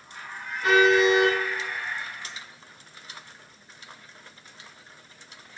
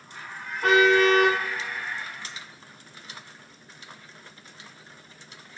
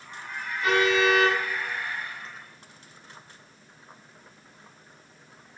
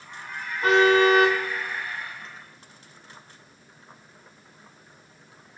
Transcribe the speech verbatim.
(no speech)